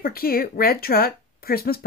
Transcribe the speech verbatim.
Super cute red truck Christmas